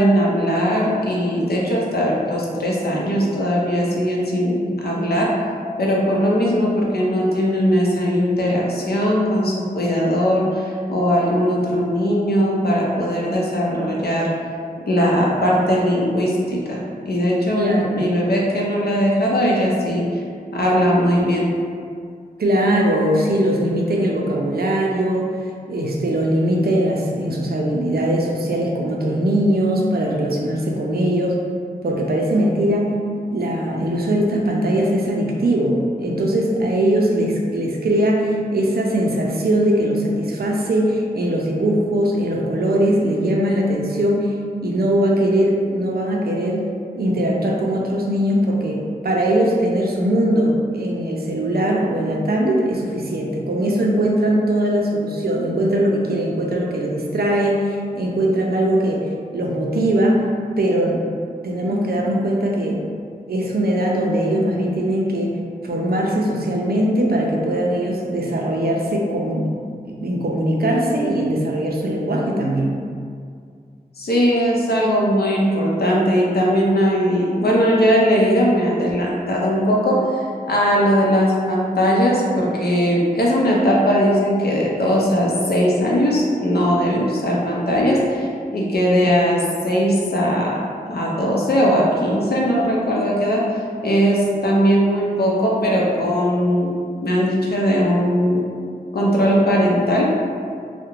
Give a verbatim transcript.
hablar y de hecho hasta los tres años todavía siguen sin hablar, pero por lo mismo, porque no tienen esa interacción con su cuidador o algún otro niño para poder desarrollar la parte lingüística. Y de hecho, Claro. mi bebé que no la he dejado, ella sí habla muy bien. Claro, sí, los limita en el vocabulario, este, los limita en las, en sus habilidades sociales con otros niños, para relacionarse con ellos, porque parece mentira, la, el uso de estas pantallas es adictivo. Entonces a ellos les, les crea esa sensación de que los satisface en los dibujos, en los colores, les llama la atención y no va a querer, no van a querer interactuar con otros niños porque para ellos tener su mundo en el celular o en la tablet es suficiente. Con eso encuentran toda la solución, encuentran lo que quieren, encuentran lo que les distrae, encuentran algo que los motiva, pero tenemos que darnos cuenta que es una edad donde ellos más bien tienen que formarse socialmente para que puedan ellos desarrollarse con, en comunicarse y en desarrollar su lenguaje también. Sí, es algo muy importante y también hay, bueno, ya he leído, me he adelantado un poco a lo de las pantallas porque es una etapa, dicen que de dos a seis años no deben usar pantallas y que de a seis a, a doce o a quince, no recuerdo qué edad, es también muy poco, pero con, me han dicho de un control parental